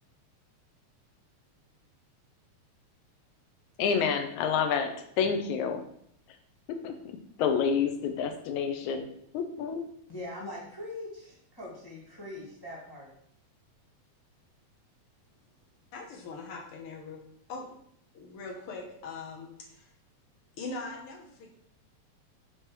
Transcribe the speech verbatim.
Amen. I love it. Thank you. The Lay's the destination. Yeah, I'm like, preach, Coach C, preach that part. I just want to hop in there real, oh, real quick. Um, you know, I never forget.